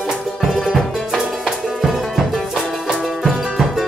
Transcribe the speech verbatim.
(no speech)